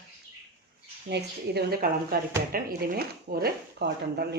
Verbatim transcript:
Next இது வந்து Kalamkari pattern. இதுவுமே ஒரு காட்டன் தான்.